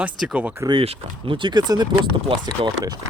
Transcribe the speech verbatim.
Пластикова кришка. Ну тільки це не просто пластикова кришка.